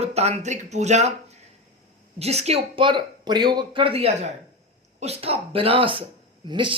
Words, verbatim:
तांत्रिक पूजा जिसके ऊपर प्रयोग कर दिया जाए उसका विनाश निश्चित